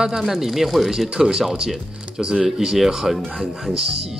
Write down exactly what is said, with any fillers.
它们里面会有一些特效键，就是一些很很很细